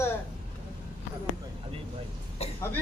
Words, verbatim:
हबीब भाई